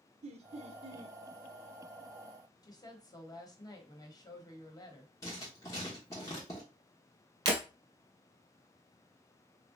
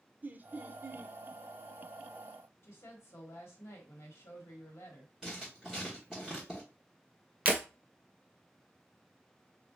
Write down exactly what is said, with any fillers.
She said so last night when I showed her your letter.